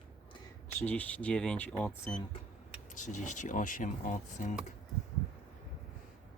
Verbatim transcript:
trzydzieści dziewięć ocynk, trzydzieści osiem ocynk,